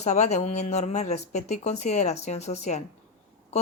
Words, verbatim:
gozaba de un enorme respeto y consideración social.